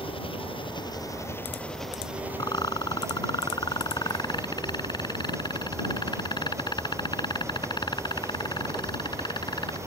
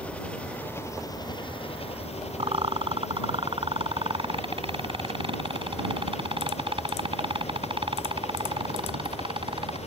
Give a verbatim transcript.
(no speech)